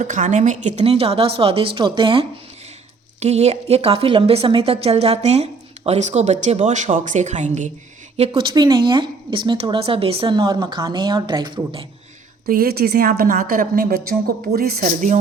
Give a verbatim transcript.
खाने में इतने ज़्यादा स्वादिष्ट होते हैं कि ये ये काफ़ी लंबे समय तक चल जाते हैं और इसको बच्चे बहुत शौक़ से खाएंगे। ये कुछ भी नहीं है, इसमें थोड़ा सा बेसन और मखाने और ड्राई फ्रूट है। तो ये चीज़ें आप बनाकर अपने बच्चों को पूरी सर्दियों